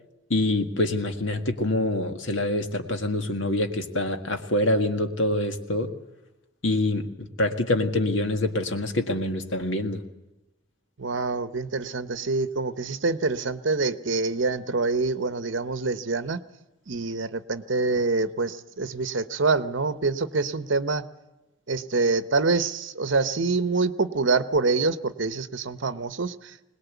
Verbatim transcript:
Y pues imagínate cómo se la debe estar pasando su novia que está afuera viendo todo esto y prácticamente millones de personas que también lo están viendo. Wow, qué interesante. Sí, como que sí está interesante de que ella entró ahí, bueno, digamos lesbiana y de repente pues es bisexual, ¿no? Pienso que es un tema, este, tal vez, o sea, sí muy popular por ellos porque dices que son famosos,